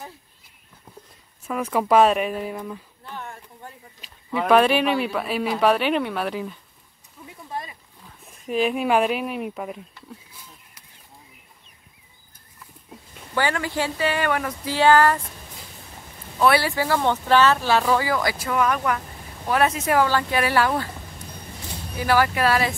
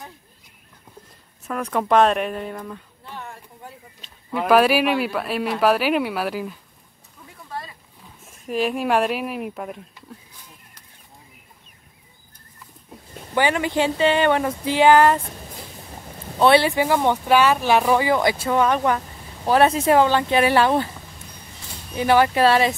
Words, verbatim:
Son los compadres de mi mamá. No, compadre y Jorge. Mi padrino y mi, pa y mi padrino y mi madrina. ¿Es mi compadre? Sí, es mi madrina y mi padrino. Bueno, mi gente, buenos días. Hoy les vengo a mostrar el arroyo echó agua. Ahora sí se va a blanquear el agua. Y no va a quedar